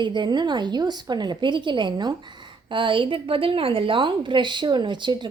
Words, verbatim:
இது இன்னும் நான் யூஸ் பண்ணலை, பிரிக்கலை இன்னும். இதுக்கு பதில் நான் அந்த லாங் ப்ரெஷ்ஷு ஒன்று வச்சுட்ருக்கேன்.